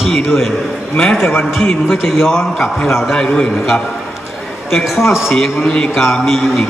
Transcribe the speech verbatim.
ที่ด้วยแม้แต่วันที่มันก็จะย้อนกลับให้เราได้ด้วยนะครับแต่ข้อเสียของนาฬิกามีอยู่อีก